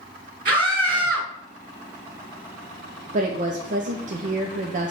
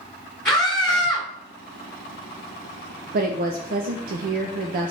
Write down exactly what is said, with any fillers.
But it was pleasant to hear her thus